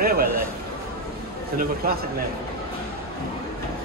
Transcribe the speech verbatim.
Really? It's another classic, mate.